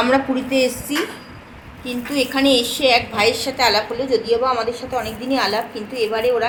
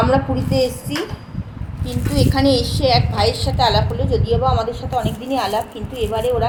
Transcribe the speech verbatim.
আমরা পুরীতে এসেছি, কিন্তু এখানে এসে এক ভাইয়ের সাথে আলাপ হলো, যদিও বা আমাদের সাথে অনেক দিনই আলাপ, কিন্তু এবারে ওরা